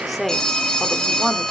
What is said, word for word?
say, although he wanted